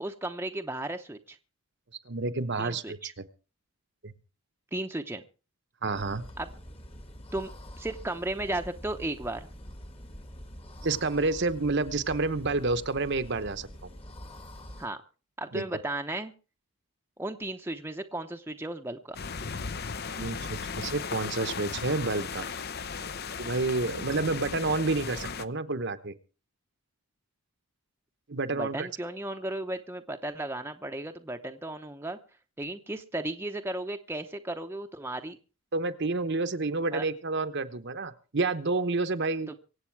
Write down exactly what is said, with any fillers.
उस कमरे के बाहर है स्विच। उस कमरे के बाहर स्विच है। तीन स्विच है। हाँ हाँ। अब तुम सिर्फ कमरे में जा सकते हो एक बार। जिस कमरे से मतलब जिस कमरे में बल्ब है उस कमरे में एक बार जा सकता हूँ। हाँ, अब तुम्हें बताना है उन तीन स्विच में से कौन सा स्विच है उस बल्ब का। तीन स्विच में से कौन सा स्विच है बल्ब का? तो भाई मतलब मैं बटन ऑन भी नहीं कर सकता हूँ ना कुल मिला के? बटन ऑन बटन क्यों नहीं ऑन करोगे भाई? तुम्हें पता लगाना पड़ेगा, तो बटन तो ऑन होगा, लेकिन किस तरीके से करोगे, कैसे करोगे, वो तुम्हारी। तो मैं तीन उंगलियों से तीनों बटन एक साथ ऑन कर दूंगा ना, या दो उंगलियों से भाई? तो